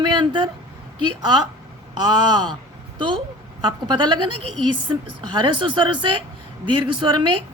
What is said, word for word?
में अंतर कि आ आ, तो आपको पता लगा ना कि इस ह्रस्व स्वर से दीर्घ स्वर में